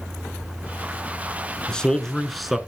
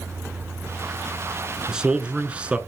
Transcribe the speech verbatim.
The soldering stuck